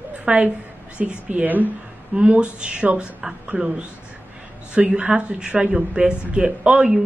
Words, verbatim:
five six p m most shops are closed, so you have to try your best to get all you